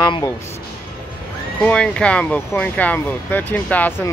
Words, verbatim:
Combos. Coin combo, coin combo, thirteen thousand